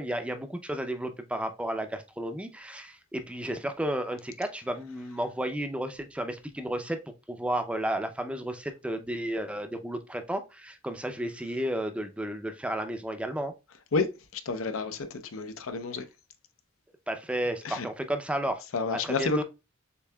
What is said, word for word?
Il y a il y a beaucoup de choses à développer par rapport à la gastronomie et puis j'espère qu'un un de ces quatre, tu vas m'envoyer une recette, tu vas m'expliquer une recette pour pouvoir, heu, la la fameuse recette, heu, des, heu, des rouleaux de printemps. Comme ça, je vais essayer, heu, de le de le de le faire à la maison également. Oui, je t'enverrai la recette et tu m'inviteras à les manger. Parfait, c'est parfait, on fait comme ça alors. Ça À marche. très Merci beaucoup. bientôt.